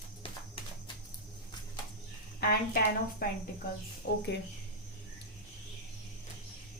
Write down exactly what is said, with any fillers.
and Ten of Pentacles. Okay.